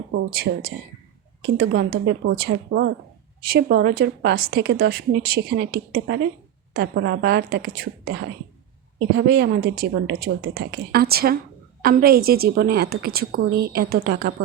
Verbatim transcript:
পৌঁছেও যায়, কিন্তু গন্তব্যে পৌঁছার পর সে বড়জোর পাঁচ থেকে দশ মিনিট সেখানে টিকতে পারে, তারপর আবার তাকে ছুটতে হয়। এভাবেই আমাদের জীবনটা চলতে থাকে। আচ্ছা, আমরা এই যে জীবনে এত কিছু করি, এত টাকা